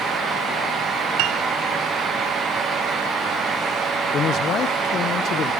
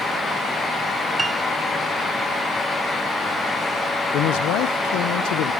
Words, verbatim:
When his wife came into the